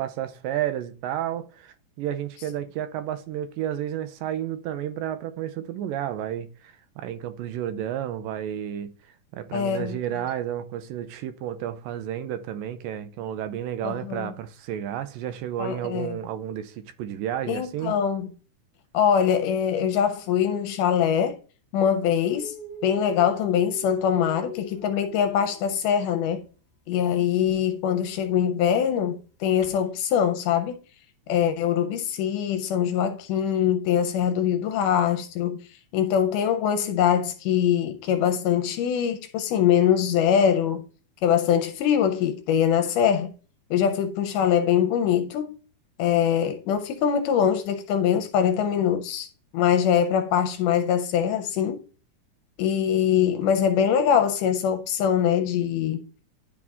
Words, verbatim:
passar as férias e tal. E a gente que é daqui acaba meio que às vezes, né, saindo também para para conhecer outro lugar. Vai, vai em Campos do Jordão, vai, vai para É, Minas Gerais, é uma coisa do tipo, um hotel fazenda também, que é, que é um lugar bem legal, né, para aham, para sossegar. Você já chegou aí em é, algum, é. algum desse tipo de viagem assim? Então, olha, é, eu já fui no chalé uma vez, bem legal também em Santo Amaro, que aqui também tem a parte da serra, né? E aí, quando chega o inverno, tem essa opção, sabe? É, Urubici, São Joaquim, tem a Serra do Rio do Rastro. Então, tem algumas cidades que, que é bastante, tipo assim, menos zero, que é bastante frio aqui, que daí é na serra. Eu já fui para um chalé bem bonito. É, não fica muito longe daqui também, uns quarenta minutos, mas já é para a parte mais da serra, assim. E, mas é bem legal, assim, essa opção, né, de,